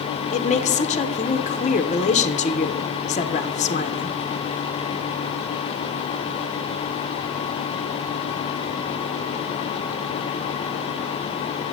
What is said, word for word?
It makes such a very queer relation to you, said Ralph, smiling.